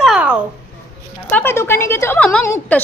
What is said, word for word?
দাও। পাপা দোকানে গেছে। ও মামা মুখটা